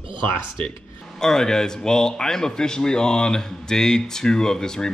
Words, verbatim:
plastic. All right guys, well, I am officially on day two of this remodel.